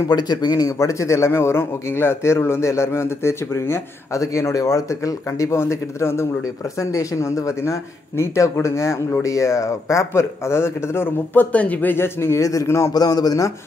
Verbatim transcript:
படிச்சிருப்பீங்க, நீங்கள் படித்தது எல்லாமே வரும் ஓகேங்களா. தேர்வில் வந்து எல்லாருமே வந்து தேர்ச்சி பெறுவீங்க. அதுக்கு என்னுடைய வாழ்த்துக்கள். கண்டிப்பாக வந்து கிட்டத்தட்ட வந்து உங்களுடைய ப்ரெசன்டேஷன் வந்து பார்த்திங்கன்னா நீட்டாக கொடுங்க. உங்களுடைய பேப்பர் அதாவது கிட்டத்தட்ட ஒரு முப்பத்தஞ்சு பேஜாச்சும் நீங்கள் எழுதிருக்கணும். அப்போ தான் வந்து பார்த்திங்கன்னா